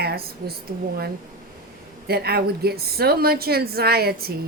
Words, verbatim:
was the one that I would get so much anxiety